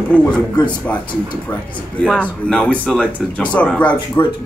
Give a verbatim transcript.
The pool was a good spot to, to practice it. Yes. Wow. Now we still like to jump What's around. What's up, Grouch?